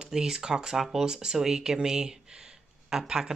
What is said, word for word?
these Cox apples, so he gave me a packet